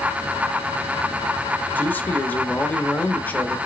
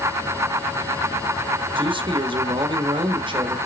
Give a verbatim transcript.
Juice fields revolving around each other.